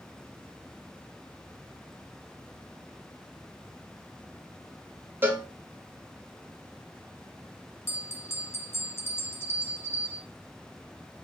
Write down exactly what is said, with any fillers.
(no speech)